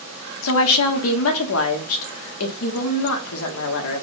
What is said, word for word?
So I shall be much obliged if you will not present my letter